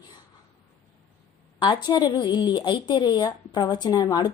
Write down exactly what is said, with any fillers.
ಆಚಾರ್ಯರು ಇಲ್ಲಿ ಐತರೇಯ ಪ್ರವಚನ ಮಾಡು